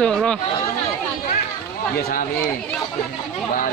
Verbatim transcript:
Iya sabi.